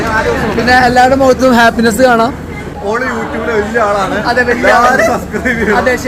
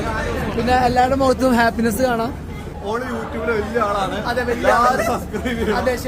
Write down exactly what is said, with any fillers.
പിന്നെ എല്ലാവരുടെ മുഖത്തും ഹാപ്പിനെസ് കാണാം. ഓള് യൂട്യൂബിലെ വലിയ ആളാണ്. അതെ, വലിയ ആളാണ്.